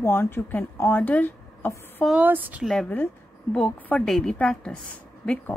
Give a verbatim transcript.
want, you can order a first level book for daily practice, because